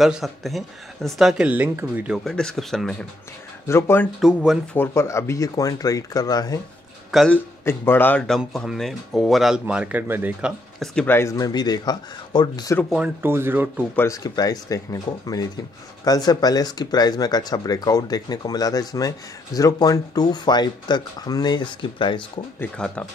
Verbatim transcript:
कर सकते हैं। इंस्टा के लिंक वीडियो के डिस्क्रिप्शन में है। Zero point two one four पर अभी ये कॉइन ट्रेड कर रहा है। कल एक बड़ा डंप हमने ओवरऑल मार्केट में देखा, इसकी प्राइस में भी देखा और zero point two zero two पर इसकी प्राइस देखने को मिली थी। कल से पहले इसकी प्राइस में एक अच्छा ब्रेकआउट देखने को मिला था, जिसमें ज़ीरो पॉइंट टू फाइव तक हमने इसकी प्राइस को देखा था।